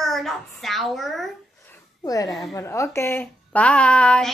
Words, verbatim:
Not sour. Whatever. Okay. Bye.